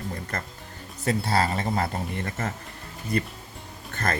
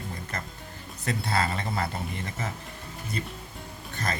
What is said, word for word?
เหมือนกับเส้นทางแล้วก็มาตรงนี้แล้วก็หยิบไข่